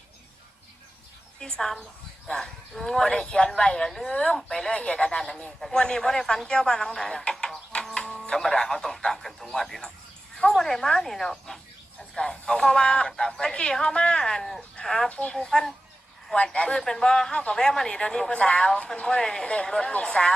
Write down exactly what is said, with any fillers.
ที่สามจ้ะบ่ได้เขียนไว้ลืมไปเลยเหตุอันนั้นอันนี้วันนี้บ่ได้ฝันเกี่ยวบ้านหลังใดธรรมดาเขาต้องตามกันทุกวันนี่เนาะเขาบ่ได้มานี่เนาะเพราะว่าตะกี้เขามาหาปูปูพันวัดปืนเป็นบ่อเข้ากับแวะมานี่เดี๋ยวนี้เพิ่นสาวเพิ่นบ่ได้เล่นรถลูกสาว